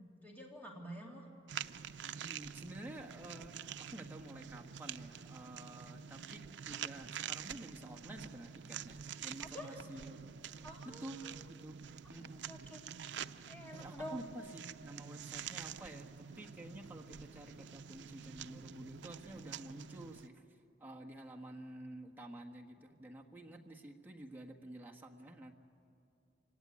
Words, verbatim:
Itu aja aku nggak kebayang loh. Hmm, sebenarnya uh, aku nggak tahu mulai kapan ya, uh, tapi juga sekarang pun udah bisa online sebenarnya tiketnya dan informasi oh. betul gitu. Oke. Okay. Aku lupa sih nama websitenya apa ya, tapi kayaknya kalau kita cari kata kunci Candi Borobudur itu harusnya udah muncul sih uh, di halaman utamanya gitu. Dan aku ingat di situ juga ada penjelasannya. Nah,